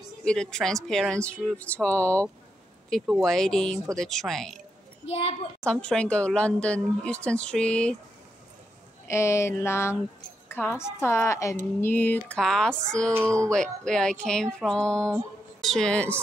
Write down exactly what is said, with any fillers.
with a transparent rooftop. People waiting for the train. Yeah, but some train go London, Euston Street, and Lancaster and Newcastle, where, where I came from.